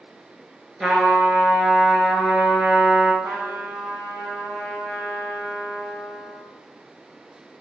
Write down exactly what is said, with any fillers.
(no speech)